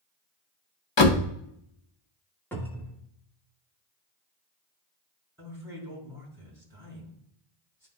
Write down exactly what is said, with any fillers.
I'm afraid old Martha is dying. S-